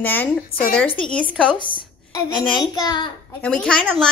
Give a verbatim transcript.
And then, so there's the East Coast. And then, and, then, we, got, and we kind of line